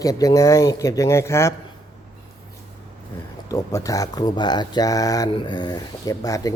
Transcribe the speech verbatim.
เก็บยังไงเก็บยังไงครับตกปถาครูบาอาจารย์เก็บบาตร